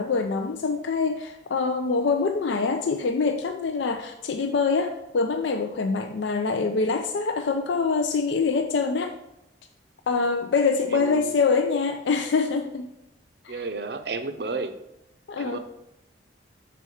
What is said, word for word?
Vừa nóng xong cái, ờ, mồ hôi mướt mải á, chị thấy mệt lắm nên là chị đi bơi á, vừa mát mẻ vừa khỏe mạnh mà lại relax á, không có suy nghĩ gì hết trơn á. Ờ, bây giờ chị bơi hơi Em siêu rồi đấy nha. ghê vậy, em biết bơi. Em Ờ. bơi